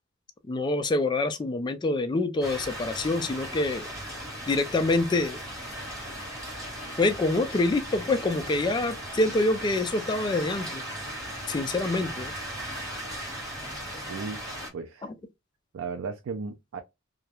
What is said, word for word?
no se guardara su momento de luto, de separación, sino que directamente fue con otro y listo, pues como que ya siento yo que eso estaba desde antes, sinceramente. Y pues la verdad es que